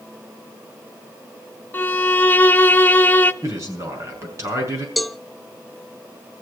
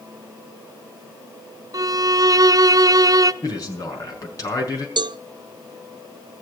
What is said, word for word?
It is not appetite, it is...